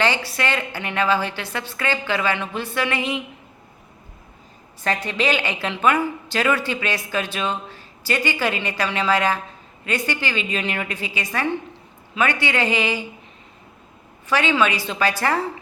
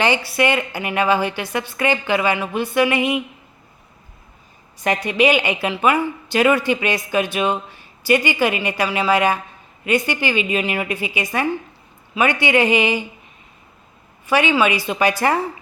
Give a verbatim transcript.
Like share અને નવા હોય તો સબસ્ક્રાઈબ કરવાનું ભૂલશો નહીં. સાથે બેલ આઇકન પણ જરૂરથી પ્રેસ કરજો, જેથી કરીને તમને મારા રેસીપી વિડીયોની નોટિફિકેશન મળતી રહે. ફરી મળીશું પાછા